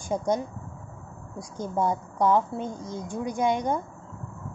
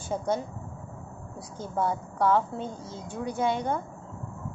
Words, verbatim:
शक्ल, उसके बाद काफ में ये जुड़ जाएगा